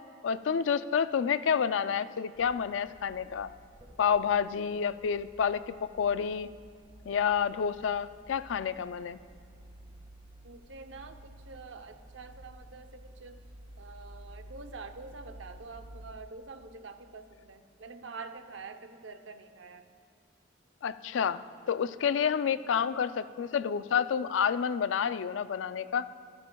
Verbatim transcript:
और तुम चूज करो, तुम्हें क्या बनाना है एक्चुअली, क्या मन है आज खाने का? पाव भाजी या फिर पालक की पकौड़ी या डोसा, क्या खाने का मन है? मुझे ना कुछ अच्छा सा, मतलब ऐसे कुछ अ, डोसा डोसा बता दो आप। अ, डोसा मुझे काफी पसंद है, मैंने बाहर का खाया, कभी घर का नहीं खाया। अच्छा, तो उसके लिए हम एक काम कर सकते हैं, जैसे डोसा तुम आज मन बना रही हो ना बनाने का,